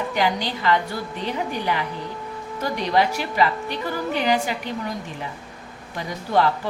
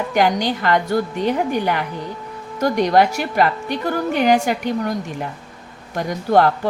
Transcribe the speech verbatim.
त्यांनी हा जो देह दिला आहे तो देवाची प्राप्ती करून घेण्यासाठी म्हणून दिला, परंतु आपण